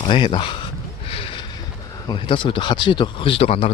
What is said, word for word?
早いな。下手するとはちじとかくじとかになる